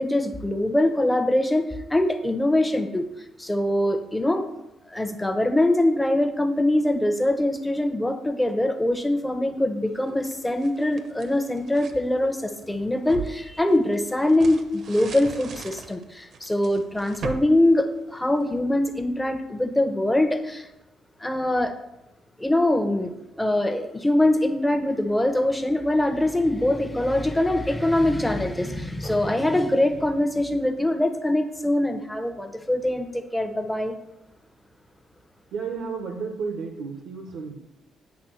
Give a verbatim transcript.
which is global collaboration and innovation too. So, you know, as governments and private companies and research institutions work together, ocean farming could become a central, you know, central pillar of sustainable and resilient global food system. So, transforming how humans interact with the world. Uh, you know, uh, Humans interact with the world's ocean while addressing both ecological and economic challenges. So, I had a great conversation with you. Let's connect soon and have a wonderful day and take care. Bye bye. Yeah, you have a wonderful day too. See you soon.